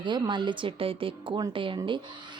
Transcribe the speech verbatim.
అలాగే మల్లి చెట్టు అయితే ఎక్కువ ఉంటాయండి.